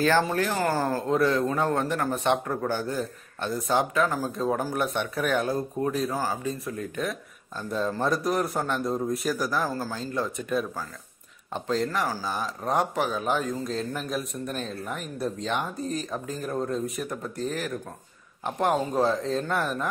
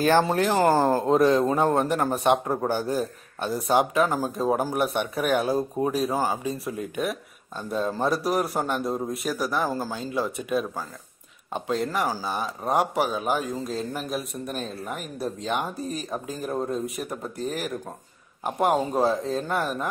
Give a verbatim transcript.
தெரியாமலேயும் ஒரு உணவு வந்து நம்ம சாப்பிடக்கூடாது, அது சாப்பிட்டா நமக்கு உடம்புல சர்க்கரை அளவு கூடிரும் அப்படின்னு சொல்லிட்டு அந்த மருத்துவர் சொன்ன அந்த ஒரு விஷயத்தை தான் அவங்க மைண்டில் வச்சுட்டே இருப்பாங்க. அப்போ என்ன ஆகும்னா ராப்பகலாக இவங்க எண்ணங்கள் சிந்தனைகள்லாம் இந்த வியாதி அப்படிங்கிற ஒரு விஷயத்தை பற்றியே இருக்கும். அப்போ அவங்க என்ன ஆகுதுன்னா